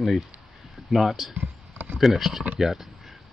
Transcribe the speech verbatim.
Not finished yet,